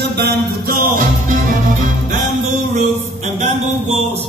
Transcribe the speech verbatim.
The bamboo door, bamboo roof and bamboo walls.